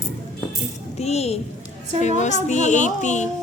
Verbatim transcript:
fifty, seventy, eighty.